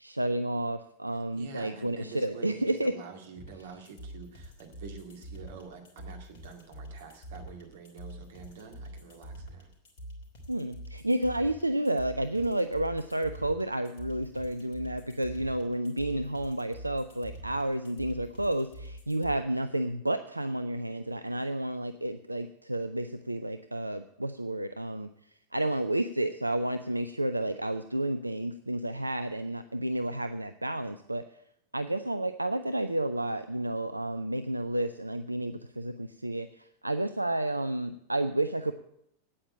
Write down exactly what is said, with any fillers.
shutting off, um, yeah, like, and, and this way it just allows you, it allows you to like visually see that, oh, like, I'm actually done with all my tasks. That way your brain knows, okay, I'm done, I can relax now. Hmm. Yeah, I used to do that. Like, I do know, like, around the start of COVID, I really started doing that because, you know, when being home by yourself for, like, hours and things are closed, you have nothing but time on your hands, and I, and I didn't want, like, it, like, to basically, like, uh, what's the word, um, I didn't want to waste it, so I wanted to make sure that, like, I was doing things, things I had, and, not, and being able to have that balance, but I guess I like, I like that idea a lot, you know, um, making a list and, like, being able to physically see it. I guess I, um, I wish I could